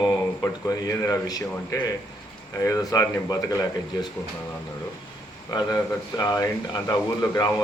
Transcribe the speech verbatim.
పట్టుకొని ఏందిరా విషయం అంటే ఏదో సార్ నేను బతకలేక చేసుకుంటున్నాను అన్నాడు. అంత ఊర్లో గ్రామం